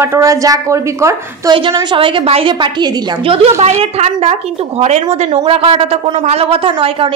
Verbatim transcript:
তোরা যা করবি কর। তো এই জন্য আমি সবাইকে বাইরে পাঠিয়ে দিলাম। যদিও বাইরে ঠান্ডা, কিন্তু ঘরের মধ্যে নোংরা করাটা তো কোনো ভালো কথা নয়, কারণ